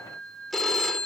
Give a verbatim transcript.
(no speech)